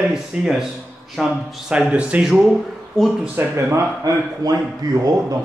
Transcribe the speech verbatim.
Ici, une chambre, salle de séjour ou tout simplement un coin bureau. Donc,